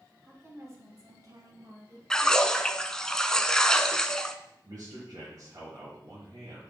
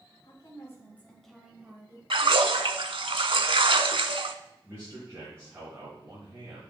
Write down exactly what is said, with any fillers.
Mister Jenks held out one hand.